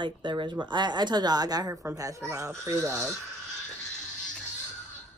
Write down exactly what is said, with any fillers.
like the original. I, I told y'all I got her from Pastor Mile, pre-love.